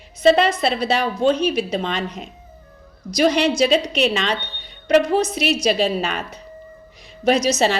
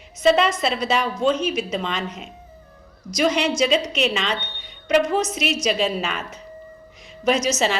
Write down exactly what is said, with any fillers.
सदा सर्वदा वो ही विद्यमान हैं जो हैं जगत के नाथ प्रभु श्री जगन्नाथ। वह जो सनातन